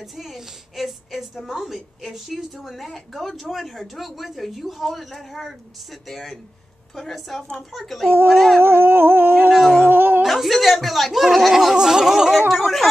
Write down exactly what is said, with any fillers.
ten is is the moment. If she's doing that, go join her. Do it with her. You hold it. Let her sit there and put herself on percolate. Whatever. You know. Don't sit there and be like, oh, oh, oh, oh, oh, oh,